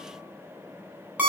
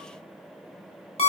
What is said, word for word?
(no speech)